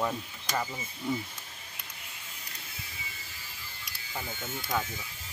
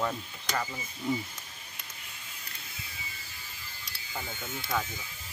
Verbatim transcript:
วันขาดนึงอืมปานนั้นก็มีขาดอยู่หรอ